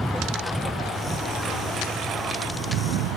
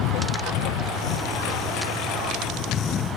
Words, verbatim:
(no speech)